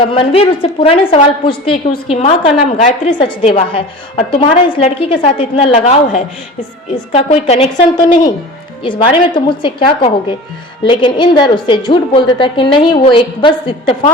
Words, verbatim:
मनवीर उससे पुराने सवाल पूछती है कि उसकी माँ का नाम गायत्री सचदेवा है और तुम्हारा इस लड़की के साथ इतना लगाव है, इस, इसका कोई कनेक्शन तो नहीं, इस बारे में तुम मुझसे क्या कहोगे। लेकिन इंदर उससे झूठ बोल देता है कि नहीं, वो एक बस इत्तेफाक